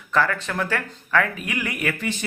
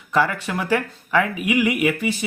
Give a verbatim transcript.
ಕಾರ್ಯಕ್ಷಮತೆ ಅಂಡ್ ಇಲ್ಲಿ ಎಫಿಷಿಯನ್ಸಿ